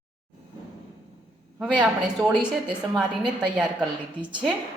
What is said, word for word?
હવે આપણે સોળી છે તે સમારીને તૈયાર કરી લીધી છે।